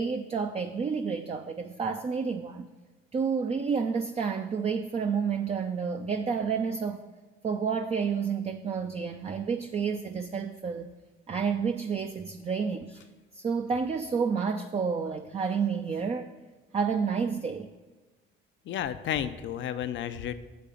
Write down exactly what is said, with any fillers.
Great topic, really great topic. It's a fascinating one to really understand, to wait for a moment and uh, get the awareness of for what we are using technology and how, in which ways it is helpful and in which ways it's draining. So thank you so much for like having me here. Have a nice day. Yeah, thank you. Have a nice day